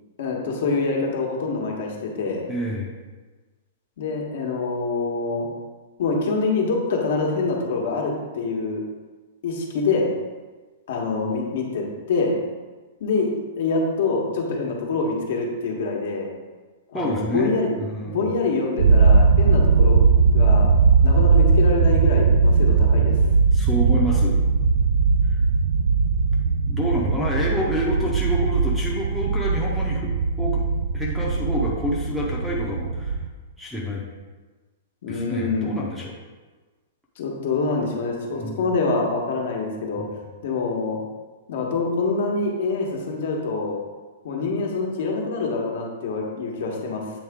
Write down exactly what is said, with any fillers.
えっと、そういうやり方をほとんど毎回してて、ええ、で、あのーもう基本的にどっか必ず変なところがあるっていう意識で、あの、み、見てって、で、やっとちょっと変なところを見つけるっていうぐらいで、あの、そうですね。ぼんやり、うぼんやりん。読んでたら変なところがなかなか見つけられないぐらい、まあ、精度高いです。そう思います。どうなのかな、英語、英語と中国語だと、中国語から日本語にふ多く変換する方が効率が高いのかもしれないでうーすね。どうなんん、でしょちょっとどうなんでしょうね。そ、う。うそこまでん。はわからないですけど、でも、だからど、こんなに エーアイ 進んじゃうと、もう人間そのうちいらなくなるだろうなっていう気はしてます。